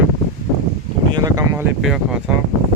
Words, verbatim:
ਤੂੜੀਆਂ ਦਾ ਕੰਮ ਹਲੇ ਪਿਆ ਖਾਸਾ।